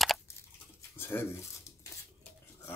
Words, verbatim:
It's heavy.